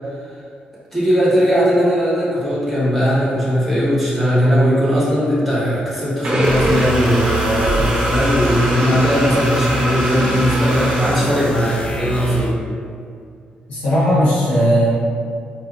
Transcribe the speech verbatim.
تيجي بقى ترجع تاني مرة تانية وتقعد جنبها ومش عارف ايه وتشتغل هنا، ويكون اصلا انت كسبت خبرة فيها فاهم، ويكون بعدها ما فاتش حاجات تاني، فما عادش فارق معاك. ده اللي اقصده. الصراحة مش